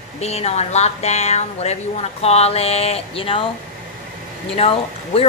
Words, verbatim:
being on lockdown, whatever you want to call it, you know. You know, we're